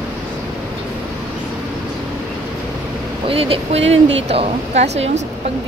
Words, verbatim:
Pwede, pwede din dito. Kaso yung pag